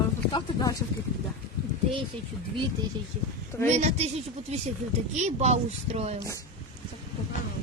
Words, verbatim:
Поставте далі, скільки буде. Тисячу, дві тисячі. Ми на тисячу по двісті такий бал устроїли.